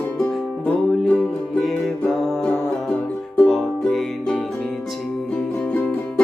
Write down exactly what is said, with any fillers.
বলে এবার